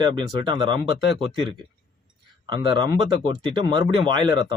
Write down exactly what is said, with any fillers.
அப்படின்னு சொல்லிட்டு அந்த ரம்பத்தை கொத்திருக்கு. அந்த ரம்பத்தை கொத்திட்டு மறுபடியும் வாயில் ரத்தம்